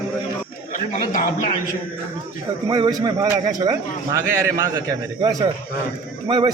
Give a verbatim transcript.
मला दाबला ऐंशी तुम्हाला वैश महाग आहे काय सर महाग आहे अरे महाग कॅमेरे काय सर तुम्हाला